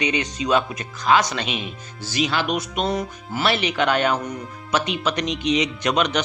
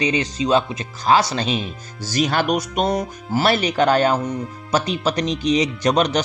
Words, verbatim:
तेरे सिवा कुछ खास नहीं। जी हाँ दोस्तों, मैं लेकर आया हूँ पति पत्नी की एक जबरदस्त